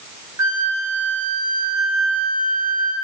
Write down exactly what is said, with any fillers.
(no speech)